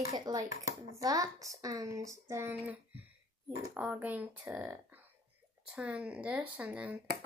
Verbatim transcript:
Make it like that, and then you are going to turn this, and then